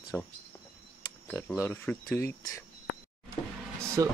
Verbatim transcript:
So, got a lot of fruit to eat. So